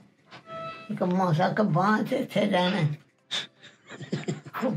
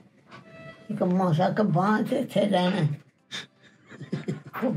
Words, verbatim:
मौसा के बांह से थे रहने